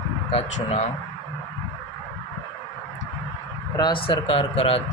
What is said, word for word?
का चुनाव राज्य सरकार कराती